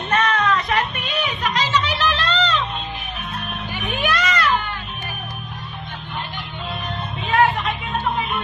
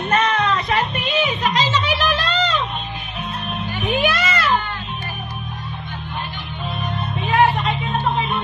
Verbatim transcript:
Na, Shanti, sakay na kay Lolo! Ria! Ria, sakay ka na to kay Lolo!